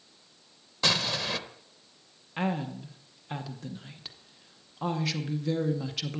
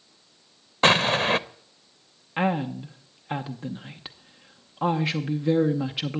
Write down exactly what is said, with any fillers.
"And," added the knight, "I shall be very much obliged